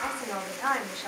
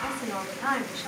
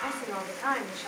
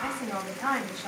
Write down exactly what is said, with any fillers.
Passing all the time.